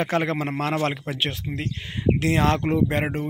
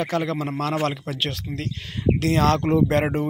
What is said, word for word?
రకాలుగా మన మానవాళికి పనిచేస్తుంది. దీని ఆకులు, బెరడు